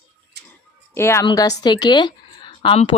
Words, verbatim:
এই আম গাছ থেকে আম